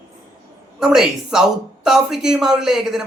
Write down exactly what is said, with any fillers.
നമ്മുടെ സൗത്ത് ആഫ്രിക്കയുമായുള്ള ഏകദിനം